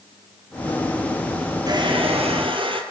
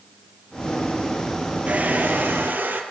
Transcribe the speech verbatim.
(no speech)